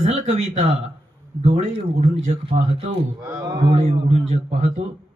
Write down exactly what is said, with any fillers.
गझल कविता डोळे उघडून जग पाहतो, डोळे उघडून जग पाहतो.